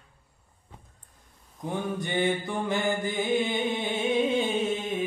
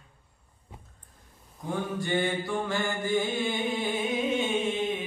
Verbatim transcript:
कुंजे तुम्हें दे